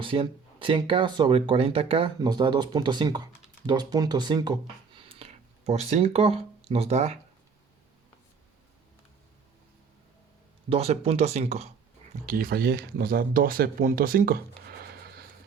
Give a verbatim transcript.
cien K sobre cuarenta K nos da dos punto cinco. dos punto cinco por cinco nos da doce punto cinco. Aquí fallé, nos da doce punto cinco.